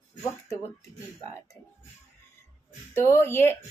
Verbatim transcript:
वक्त वक्त की बात है। तो ये